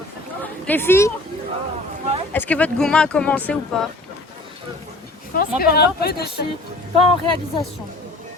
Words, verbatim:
Les filles, est-ce que votre gourmand a commencé ou pas? Je pense on que parle un peu dessus, pas en réalisation.